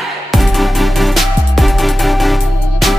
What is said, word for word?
(no speech)